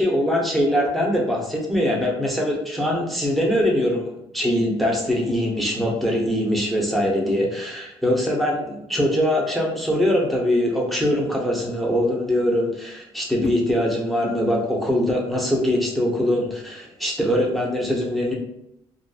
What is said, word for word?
olan şeylerden de bahsetmiyor yani. Ben mesela şu an sizden öğreniyorum şeyi, dersleri iyiymiş, notları iyiymiş vesaire diye. Yoksa ben çocuğa akşam soruyorum tabii, okşuyorum kafasını, oğlum diyorum işte bir ihtiyacın var mı, bak okulda nasıl geçti okulun, işte öğretmenlerin sözünü